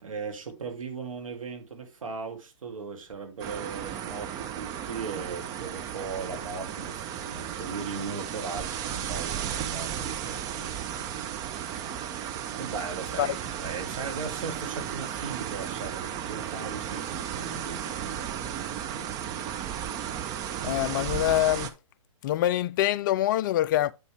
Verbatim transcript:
Eh, sopravvivono a un evento nefausto dove sarebbero morti tutti e dopo la morte si riunirono per altri. Che bello, però. Eh, c'è adesso sto sempre un film della serie, che lo fanno Eh, ma non, è- non me ne intendo molto perché